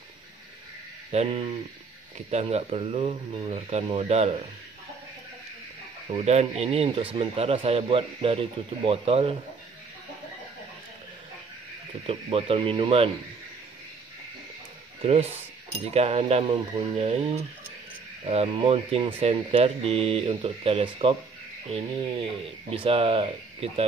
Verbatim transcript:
dan kita nggak perlu mengeluarkan modal. Kemudian ini untuk sementara saya buat dari tutup botol, tutup botol minuman. Terus jika Anda mempunyai uh, mounting center di untuk teleskop, ini bisa kita